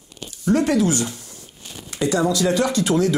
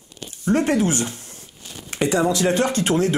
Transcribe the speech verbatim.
Le P douze est un ventilateur qui tournait de